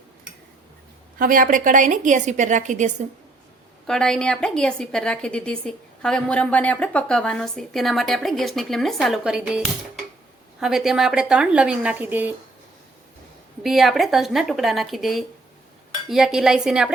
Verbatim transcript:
હવે આપણે કડાઈને ગેસ ઉપર રાખી દઈશું. કડાઈને આપણે ગેસ ઉપર રાખી દીધી છે. હવે મુરંબાને આપણે પકાવવાનો છે. તેના માટે આપણે ગેસની ફ્લેમને ચાલુ કરી દઈએ. હવે તેમાં આપણે ત્રણ લવિંગ નાખી દઈએ. બે આપણે તજના ટુકડા નાખી દઈએ. એક ઇલાયચીને આપણે